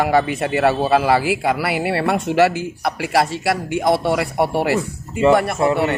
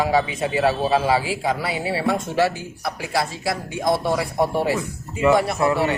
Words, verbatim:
nggak bisa diragukan lagi karena ini memang sudah diaplikasikan di auto race auto race. Jadi banyak auto race.